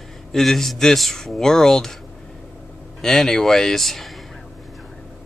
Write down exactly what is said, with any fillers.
is this world anyways?